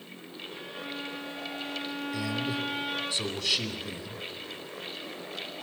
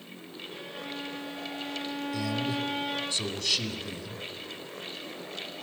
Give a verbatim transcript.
And so will she again.